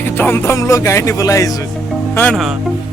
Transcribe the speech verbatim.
টমটম লৈ গাড়ী নিবলৈ আহিছো হয় নহয়